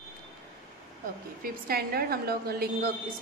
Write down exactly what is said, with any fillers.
okay, fifth standard हम लोग लिंग